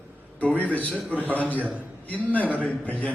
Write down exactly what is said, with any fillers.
ടോവി വെച്ച് ഒരു പടം ചെയ്യാം. ഇന്നേ വരെ ഈ പയ്യൻ